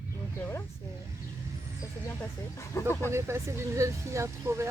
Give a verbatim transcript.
Donc euh, voilà, ça s'est bien passé. Donc on est passé d'une jeune fille introvertie